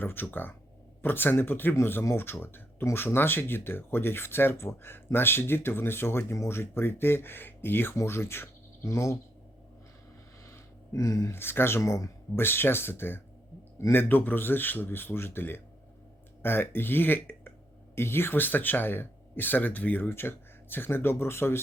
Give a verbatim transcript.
Кравчука. Про це не потрібно замовчувати, тому що наші діти ходять в церкву, наші діти, вони сьогодні можуть прийти і їх можуть, ну, скажімо, безчестити недоброзичливі служителі. Їх, їх вистачає і серед віруючих, цих недобросовісних